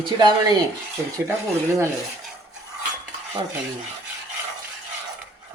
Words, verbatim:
പൊടിച്ചിടാൻ വേണമെങ്കിൽ പൊടിച്ചിട്ടാൽ കൂടുതൽ നല്ലത്. കുഴപ്പമൊന്നുമില്ല.